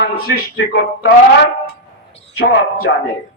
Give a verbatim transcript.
সৃষ্টিকর্তার সব জানে।